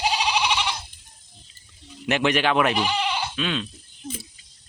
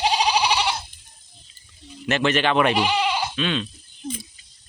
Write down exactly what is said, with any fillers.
দেখ ভাই যে কাপড় আইব হুম